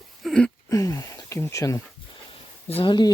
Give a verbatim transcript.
Таким чином. Взагалі